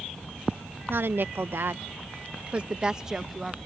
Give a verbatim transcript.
Not a nickel, Dad. It was the best joke you ever